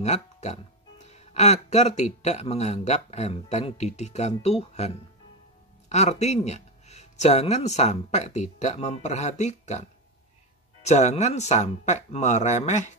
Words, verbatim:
ingatkan agar tidak menganggap enteng didikan Tuhan. Artinya, jangan sampai tidak memperhatikan, jangan sampai meremehkan